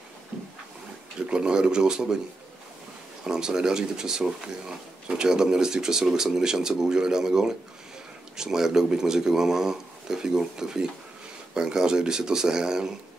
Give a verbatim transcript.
že Kladno je dobře oslabení. A nám se nedaří ty přesilovky. A jsme včera tam měli z těch přesilovek, jsme měli šance, bohužel nedáme góly. Když to má jak Daubík mezi kruhama, trefí gól, trefí brankáře, když si to sehraje.